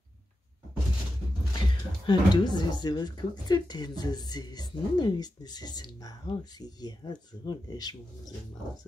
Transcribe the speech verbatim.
Du Süße, was guckst du denn so süß? Hm, du bist eine süße Maus. Ja, so eine Schmusemaus.